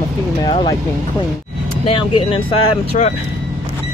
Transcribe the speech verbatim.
I'm a female, I like being clean. Now I'm getting inside my truck.